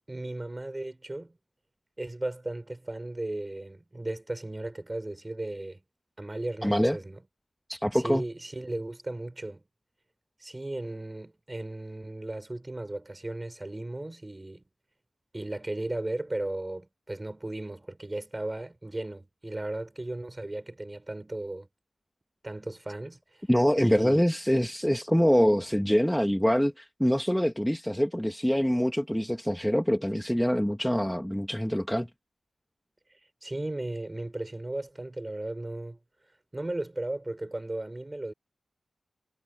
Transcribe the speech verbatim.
Mi mamá, de hecho, es bastante fan de, de esta señora que acabas de decir, de Amalia Amalia, Hernández, ¿no? ¿a poco? Sí, sí, le gusta mucho. Sí, en, en las últimas vacaciones salimos y, y la quería ir a ver, pero pues no pudimos porque ya estaba lleno. Y la verdad que yo no sabía que tenía tanto, tantos fans. No, en verdad Y es, es, es como se llena, igual, no solo de turistas, ¿eh? Porque sí hay mucho turista extranjero, pero también se llena de mucha, de mucha gente local. sí, me, me impresionó bastante, la verdad no, no me lo esperaba porque cuando a mí me lo